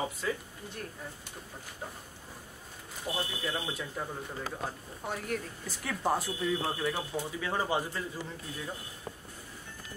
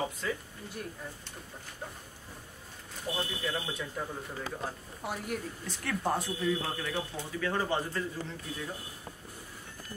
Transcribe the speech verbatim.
आपसे जी बहुत ही प्यारा मजेंटा कलर का रहेगा आज। और ये देखिए इसकी बाजू पे भी वर्क रहेगा, बहुत ही प्यारा। बाजू पे जूम कीजिएगा,